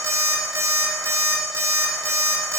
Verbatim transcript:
(no speech)